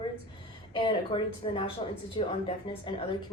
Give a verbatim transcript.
And according to the National Institute on Deafness and other